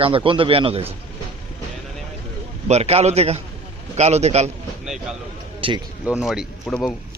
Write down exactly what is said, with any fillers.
कांदा कोणतं बियाणं होतं त्याचं? बरं, काल होते का? काल होते काल नाही काल ठीक. लोणवाडी पुढे बघू.